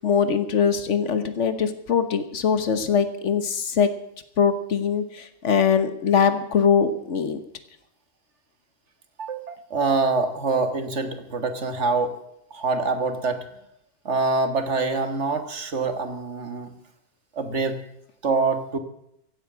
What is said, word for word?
more interest in alternative protein sources like insect protein and lab grown meat. Uh, her instant production have heard about that, uh, but I am not sure I'm a brave thought to.